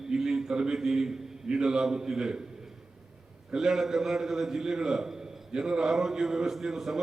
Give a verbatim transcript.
ಇಲ್ಲಿ ತರಬೇತಿ ನೀಡಲಾಗುತ್ತಿದೆ. ಕಲ್ಯಾಣ ಕರ್ನಾಟಕದ ಜಿಲ್ಲೆಗಳ ಜನರ ಆರೋಗ್ಯ ವ್ಯವಸ್ಥೆಯನ್ನು